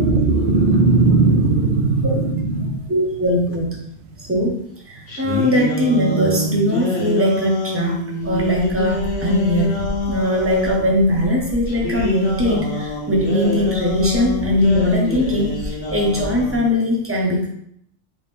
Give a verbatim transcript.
Well put. So, uh, that the members do not feel like a trapped or like a unreal. Uh, like a when balance is like a maintained between the tradition and the modern thinking, a joint family can be